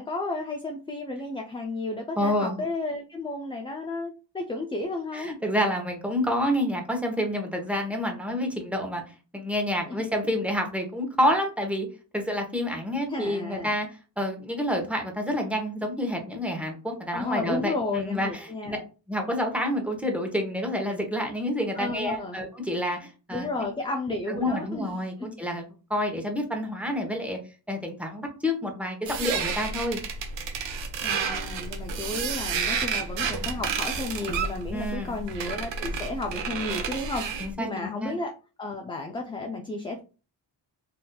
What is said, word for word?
Có hay xem phim rồi nghe nhạc Hàn nhiều để có thể học Ồ. cái cái môn này nó nó nó chuẩn chỉ hơn hông? Thực ra là mình cũng có nghe nhạc, có xem phim nhưng mà thực ra nếu mà nói với trình độ mà mình nghe nhạc với xem phim để học thì cũng khó lắm. Tại vì thực sự là phim ảnh á thì người À. ta ờ, những cái lời thoại của ta rất là nhanh, giống như hệt những người Hàn Quốc người ta nói ngoài Ờ, đời đúng vậy. rồi, Ừm, đặc và biệt n nha. học có sáu tháng mình cũng chưa đủ trình để có thể là dịch lại những cái gì người ta Ờ, nghe. Ờ, cũng chỉ là, đúng ờ, rồi, cái âm điệu của đúng rồi, nó. đúng rồi, cũng chỉ là coi để cho biết văn hóa này, với lại, ờ, thỉnh thoảng bắt chước một vài cái giọng điệu của người ta thôi. À, nhưng mà chủ yếu là nói chung là vẫn cần phải học hỏi thêm nhiều, nhưng mà miễn là biết Ừm. coi nhiều á nó thì sẽ học được thêm nhiều chứ, đúng hông? Chính xác, Nhưng mà chính hổng biết xác. á, ờ, bạn có thể mà chia sẻ